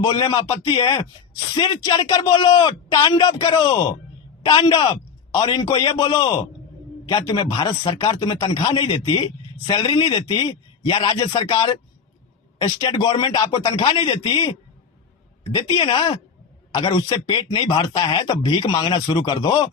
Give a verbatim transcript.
बोलने में आपत्ति है, सिर चढ़कर बोलो, तांडव करो, तांडव। और इनको ये बोलो, क्या तुम्हें भारत सरकार तुम्हें तनख्वाह नहीं देती, सैलरी नहीं देती, या राज्य सरकार स्टेट गवर्नमेंट आपको तनख्वाह नहीं देती? देती है ना। अगर उससे पेट नहीं भरता है तो भीख मांगना शुरू कर दो।